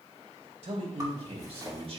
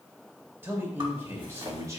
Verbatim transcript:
Tell me in case you